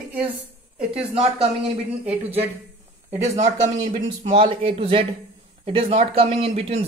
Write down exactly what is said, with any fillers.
is it is not coming in between A to Z. It is not coming in between small a to z. It is not coming in between